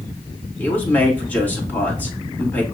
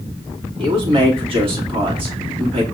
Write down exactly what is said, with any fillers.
It was made for Joseph Potts, who paid